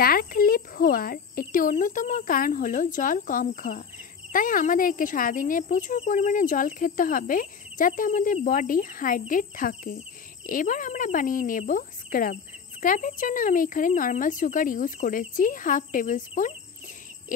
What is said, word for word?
Dark lip হওয়ার একটি অন্যতম কারণ হলো জল কম খাওয়া। তাই আমাদেরকে সারাদিনে প্রচুর পরিমাণে জল খেতে হবে যাতে আমাদের বডি হাইড্রেট থাকে। এবার আমরা বানিয়ে নেব স্ক্রাব। স্ক্রাবের জন্য আমি এখানে নর্মাল সুগার ইউজ করেছি হাফ টেবিল স্পুন।